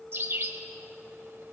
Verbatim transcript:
(no speech)